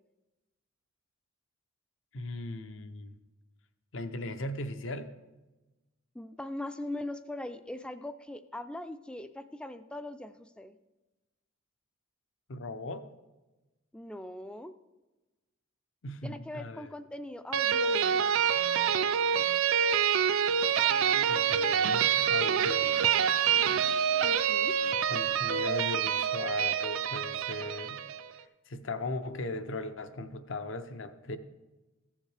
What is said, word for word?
Mm, ¿la inteligencia artificial? Va más o menos por ahí. Es algo que habla y que prácticamente todos los días usted ve. ¿Robot? No. Tiene que A ver con ver, contenido audiovisual. contenido Ujú. Contenido audiovisual puede ser. Si está como que dentro de las computadoras y la tele.